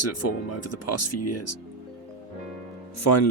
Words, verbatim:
to form over the past few years. Finally,